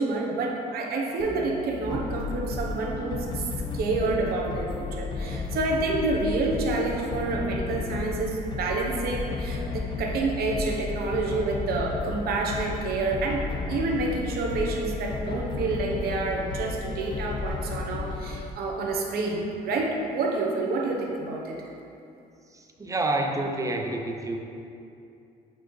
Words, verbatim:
but I, I feel that it cannot come from someone who's scared about their future. So I think the real challenge for uh, medical science is balancing the cutting edge technology with the compassionate care and even making sure patients that don't feel like they are just data points on a uh, on a screen, right? What do you feel? What do you think about it? Yeah, I totally agree with you.